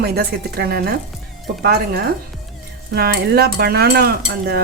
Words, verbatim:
மைதா சேர்த்துக்கிறேன் நான். இப்போ பாருங்கள், நான் எல்லா பனானா அந்த